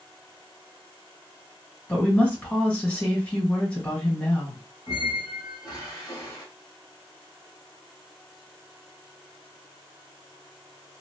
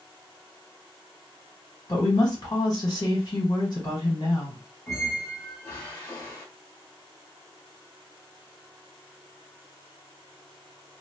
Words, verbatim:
But we must pause to say a few words about him now.